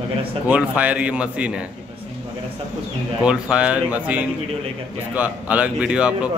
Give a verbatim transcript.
कोल fire ये machine है, कोल fire machine, उसका अलग वीडियो आप लोग